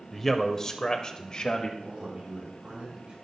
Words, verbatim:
yellow, scratched and shabby.